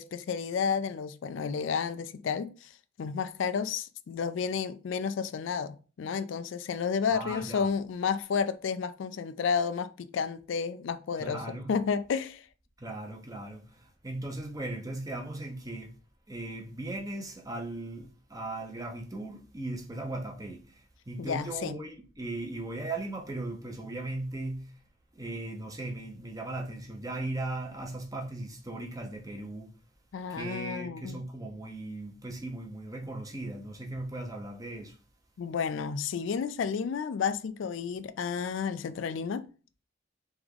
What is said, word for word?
especialidad, en los, bueno, elegantes y tal, los más caros los vienen menos sazonados, ¿no? Entonces en los de barrio Ah, ya, son más fuertes, más concentrados, más picante, más poderoso. claro. Claro, claro. Entonces, bueno, entonces quedamos en que eh, vienes al, al Grafitour y después a Guatapé. Entonces Ya, yo sí. voy eh, y voy a Lima, pero pues obviamente, eh, no sé, me, me llama la atención ya ir a, a esas partes históricas de Perú que, que Ah. son como muy, pues sí, muy, muy reconocidas. No sé qué me puedas hablar de eso. Bueno, si vienes a Lima, básico ir al centro de Lima.